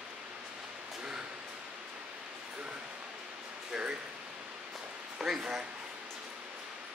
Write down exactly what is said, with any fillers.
Good. Good. Carry. Bring back.